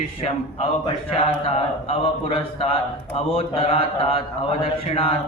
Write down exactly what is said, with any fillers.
अवपश्चात् अवपुरस्तात् अवोत्तरात् अवदक्षिणात्